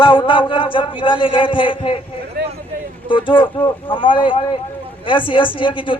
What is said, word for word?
उतारकर जब विदा ले गए थे तो जो हमारे एस सी एस टी की जो